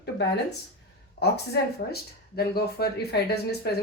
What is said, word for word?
to balance oxygen first, then go for, if hydrogen is present